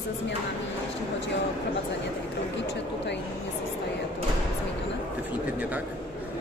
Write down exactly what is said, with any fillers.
Ze zmianami, jeśli chodzi o prowadzenie tej drogi, czy tutaj nie zostaje to zmienione? Definitywnie tak.